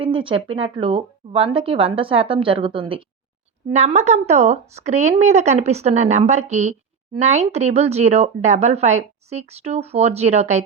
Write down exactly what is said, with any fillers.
చెప్పింది చెప్పినట్లు వందకి వంద శాతం జరుగుతుంది. నమ్మకంతో స్క్రీన్ మీద కనిపిస్తున్న నెంబర్కి nine triple zero double five six two four జీరోకి